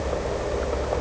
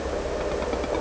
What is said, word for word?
(no speech)